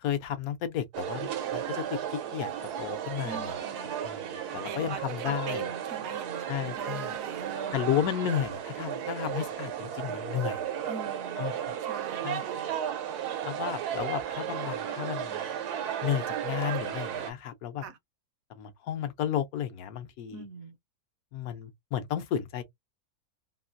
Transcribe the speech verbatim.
เคยทำตั้งแต่เด็ก แต่ว่ามันก็จะติดขี้เกียจพอโตขึ้นมาเนี่ย อืม แต่เแตรา่ก็ยังทก็จะำทได้ ำเป็นใช่ไหมอย่างงั้น? ใใชช่ ่ ๆ แต่รู้ว่ามันเหนื่อย ถ้าทำ ถ้าทำให้สะอาดจริง ๆ มันเหนื่อย อืม อืม ใช่ ใช่ แล้วก็แบบ แล้วแบบถ้าบางวัน ถ้ามันเหนื่อยจากงาน หรืออะไรอย่างเงี้ยนะครับ แล้วแบคบ ่ะ แต่เหมือนห้องมันก็รก อะไรอย่างเงี้ย บางที อืม มันเหมือนต้องฝืนใจ